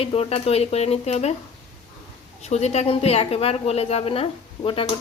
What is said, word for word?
ডোটা তৈরি করে নিতে হবে। সুজিটা কিন্তু একেবারে গলে যাবে না, গোটা গোটা